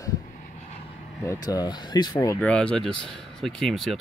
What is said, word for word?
But uh, these four-wheel drives, I just, I can't even see how